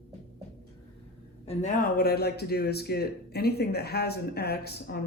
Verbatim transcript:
And now what I'd like to do is get anything that has an X on